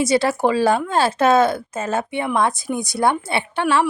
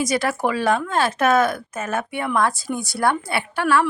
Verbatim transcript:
যেটা করলাম, একটা তেলাপিয়া মাছ নিয়েছিলাম, একটা না